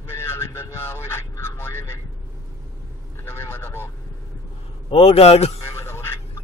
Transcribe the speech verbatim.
Pinalagdag nga ako yung signal mo yun eh. Ito na may mata ko. Oo, gago.